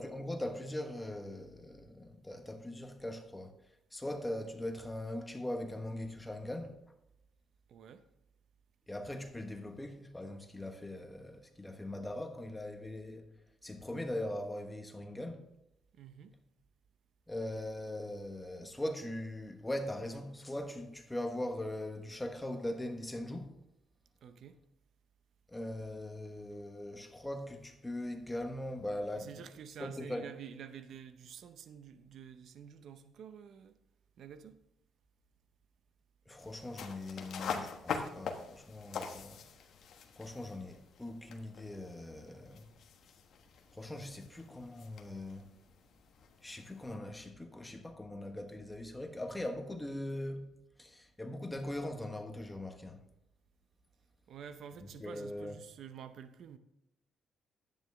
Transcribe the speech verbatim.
En gros, tu as plusieurs, euh, t'as, t'as plusieurs cas, je crois. Soit t'as- tu dois être un Uchiwa avec un Mangekyo Sharingan, Ouais. et après tu peux le développer. C'est par exemple ce qu'il a fait, euh, ce qu'il a fait Madara quand il a éveillé. C'est le premier d'ailleurs à avoir éveillé son Rinnegan. Mhm. Euh, soit tu. Ouais, t'as raison. Soit tu, tu peux avoir euh, du chakra ou de l'A D N des Senju. Ok. Euh, je crois que tu peux également. Bah, la... C'est-à-dire que c'est un- c'est- il avait, il avait de- du sang de Senju, de, de Senju dans son corps, euh, Nagato? Franchement, j'en ai. Je pense pas. Franchement, euh, franchement, j'en ai aucune idée. euh. Franchement, je sais plus comment. euh, Je sais plus comment. on a- Je sais plus, je sais pas comment Nagato les a eu. C'est vrai qu'après, il y a beaucoup de. Il y a beaucoup d'incohérences dans Naruto, j'ai remarqué, hein. Ouais, enfin, en fait, je sais Donc, pas, ça se peut euh, juste, je me rappelle plus.